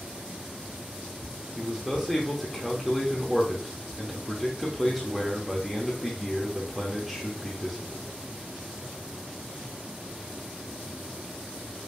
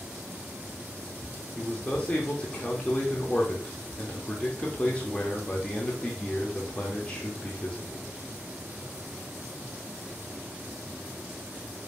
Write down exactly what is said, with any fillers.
He was thus able to calculate an orbit and to predict a place where, by the end of the year, the planet should be visible.